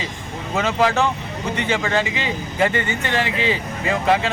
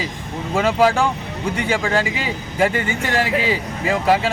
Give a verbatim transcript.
గుణపాఠం బుద్ధి చెప్పడానికి గద్దె దించడానికి మేము కంకణ